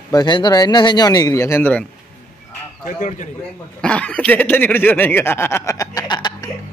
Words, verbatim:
இப்போ செந்தூரன் என்ன செஞ்சு பண்ணிக்கிறீங்க செந்தூரன்? சேத்தனி குடிச்சு